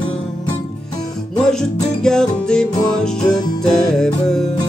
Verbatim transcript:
Moi je te garde et moi je t'aime.